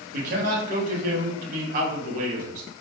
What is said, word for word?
We cannot go to him to be out of the way of it.